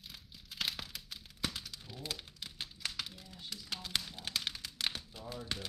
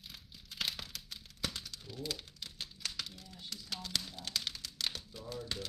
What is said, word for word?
Cool. Yeah, she's telling me that. It's hard to